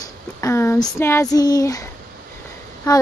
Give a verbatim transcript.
um, snazzy.